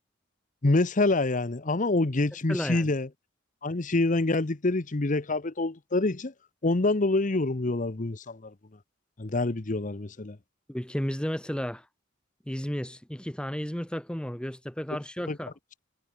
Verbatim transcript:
Mesela yani ama o Mesela yani. geçmişiyle aynı şehirden geldikleri için bir rekabet oldukları için ondan dolayı yorumluyorlar bu insanlar buna. Yani derbi diyorlar mesela. Ülkemizde mesela İzmir, iki tane İzmir takımı, Göztepe, Karşıyaka.